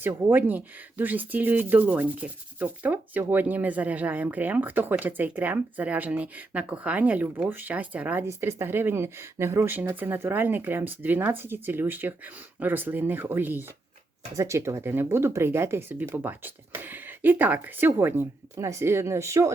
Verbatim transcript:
Сьогодні дуже стілюють долоньки. Тобто, сьогодні ми заряджаємо крем. Хто хоче цей крем, заряджений на кохання, любов, щастя, радість. триста гривень не гроші, але це натуральний крем з дванадцяти цілющих рослинних олій. Зачитувати не буду, прийдете і собі побачите. І так, сьогодні, що